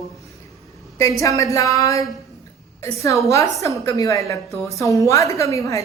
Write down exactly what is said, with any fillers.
त्यांच्यामधला संवाद सम कमी व्हायला लागतो, संवाद कमी व्हायला